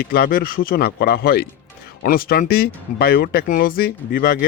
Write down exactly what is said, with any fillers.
ক্লাবের সূচনা করা হয়। অনুষ্ঠানটি বায়োটেকনোলজি বিভাগের